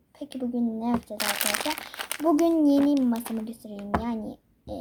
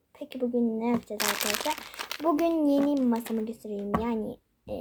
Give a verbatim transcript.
Peki bugün ne yapacağız arkadaşlar? Bugün yeni masamı göstereyim. Yani e,